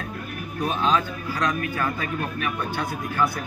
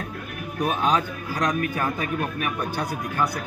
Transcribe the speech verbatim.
तो आज हर आदमी चाहता है कि वो अपने आप को अच्छा से दिखा सके।